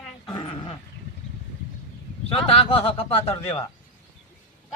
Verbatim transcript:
શું તાકો છો કપાતર દેવા?